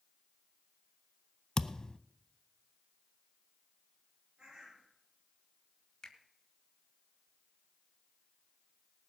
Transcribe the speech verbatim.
(no speech)